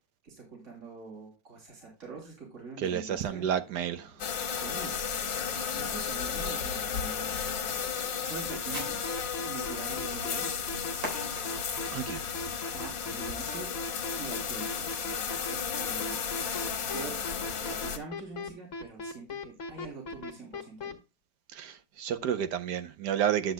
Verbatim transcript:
que está ocultando cosas atroces que ocurrieron. Que les hacen blackmail. Sí. Okay. Mucho su música, pero siento que hay algo turbio cien por ciento. Yo creo que también, ni hablar de que